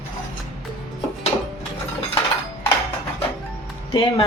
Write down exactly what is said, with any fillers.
તેમાં